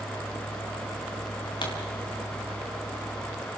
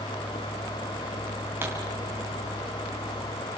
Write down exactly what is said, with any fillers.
(no speech)